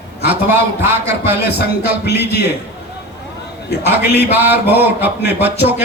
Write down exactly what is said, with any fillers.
हाथवा उठाकर पहले संकल्प लीजिए कि अगली बार वोट अपने बच्चों के